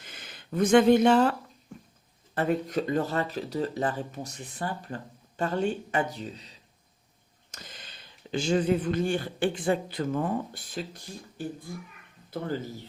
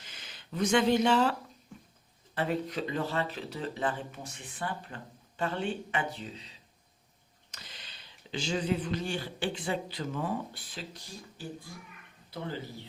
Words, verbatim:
Vous avez là, avec l'oracle de la réponse est simple, parlez à Dieu. Je vais vous lire exactement ce qui est dit dans le livre.